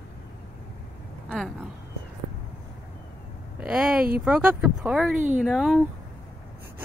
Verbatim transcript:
I don't know. Hey, you broke up your party, you know?